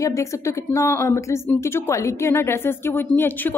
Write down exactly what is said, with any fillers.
आप देख सकते हो कितना मतलब इनकी जो क्वालिटी है ना ड्रेसेस की वो इतनी अच्छी